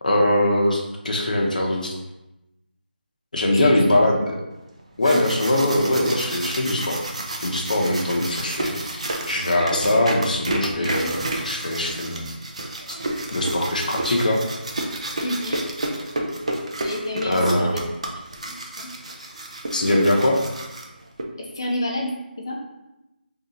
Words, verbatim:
Heu, qu'est-ce que j'aime faire d'autre? J'aime bien les balades. Ouais, bien sûr, ouais, ouais, ouais, je fais, je fais du sport. Je fais du sport en même temps, du coup, je fais, je vais à la salle, ou sinon je fais, euh, je fais, je fais le, le sport que je pratique là. Mhm. Et faire les Euh, si j'aime bien quoi? faire des balades, c'est ça?